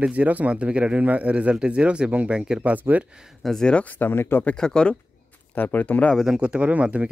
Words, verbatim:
Xerox, মাধ্যমিকের admit রেজাল্টের xerox এবং ব্যাংকের পাসবইয়ের জেরক্স। তার মানে একটু অপেক্ষা করো, তারপরে তোমরা আবেদন করতে পারবে মাধ্যমিক